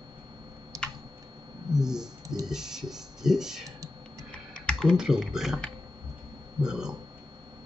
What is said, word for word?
Здесь, здесь. контрол дэ. Да,